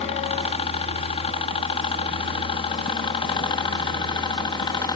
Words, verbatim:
(no speech)